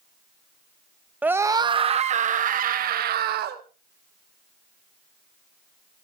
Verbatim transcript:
Ah!